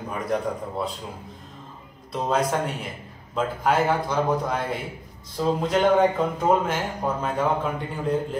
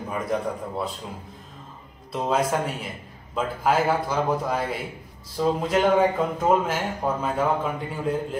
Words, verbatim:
भर जाता था वॉशरूम, तो वैसा नहीं है, बट आएगा, थोड़ा बहुत आएगा ही। सो मुझे लग रहा है कंट्रोल में है और मैं दवा कंटिन्यू ले, ले